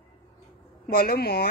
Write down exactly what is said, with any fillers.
বলো মন।